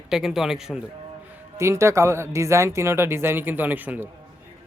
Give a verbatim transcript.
এটা কিন্তু অনেক সুন্দর, তিনটা কালার ডিজাইন, তিনটা ডিজাইনই কিন্তু অনেক সুন্দর।